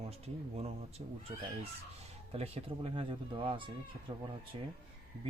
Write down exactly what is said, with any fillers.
সমষ্টি গুণন হচ্ছে উচ্চতা এইচ। তাহলে ক্ষেত্রফল এখানে যেহেতু দেওয়া আছে, ক্ষেত্রফল হচ্ছে